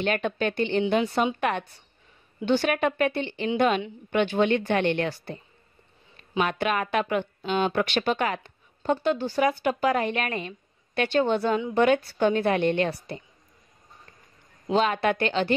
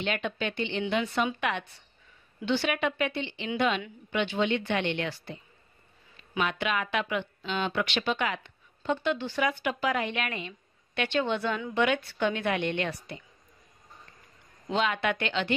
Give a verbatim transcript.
पहिल्या टप्प्यातील इंधन संपताच दुसऱ्या टप्प्यातील इंधन प्रज्वलित झालेले असते. मात्र आता प्र प्रक्षेपकात फक्त दुसराच टप्पा राहिल्याने त्याचे वजन बरेच कमी झालेले असते व आता ते अधिक